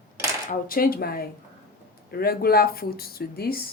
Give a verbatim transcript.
I'll change my regular foot to this.